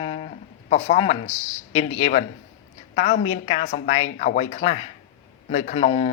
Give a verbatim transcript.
performance in the event ตาមានการសម្ដែងអ្វីខ្លះនៅក្នុង